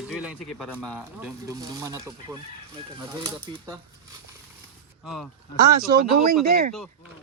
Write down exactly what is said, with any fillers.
Enjoy lang sige para ma dumduman na to po kon. Madali dapita. Oh. Ah, so going there.